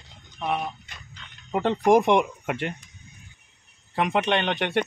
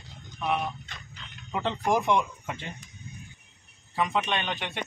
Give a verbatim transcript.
Total four four cut చేయి. Comfort లైన్లో వచ్చేసి